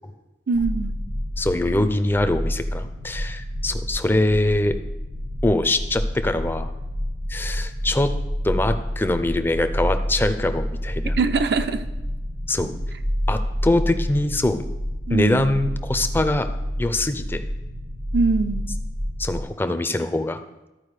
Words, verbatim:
うん。そう、代々木にあるお店かな。そう、それを知っちゃってからは、ちょっとマックの見る目が変わっちゃうかもみたいな。そう。圧倒的にそう、値段、コスパが良すぎて、うん。その他の店の方が。